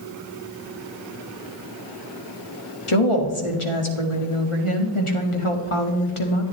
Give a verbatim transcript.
Joel, said Jasper, leaning over him and trying to help Polly lift him up.